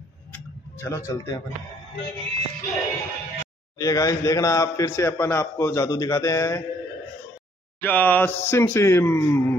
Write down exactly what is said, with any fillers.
चलो चलते हैं अपन। ये गाइस देखना, आप फिर से अपन आपको जादू दिखाते हैं। जा सिम सिम।